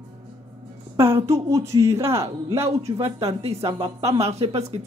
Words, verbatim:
Partout où tu iras, là où tu vas tenter, ça ne va pas marcher parce que